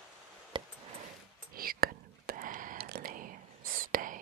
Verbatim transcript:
You can barely stay